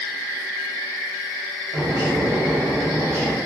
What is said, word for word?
(no speech)